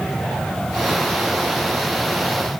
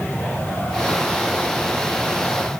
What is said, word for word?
(no speech)